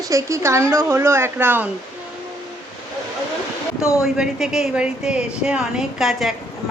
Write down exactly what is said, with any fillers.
সে কি কাণ্ড হলো এক রাউন্ড। তো ওই বাড়ি থেকে এই বাড়িতে এসে অনেক কাজ এক